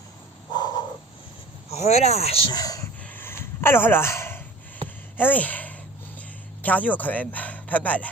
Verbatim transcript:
Relâche. Alors là, ah oui, cardio quand même, pas mal.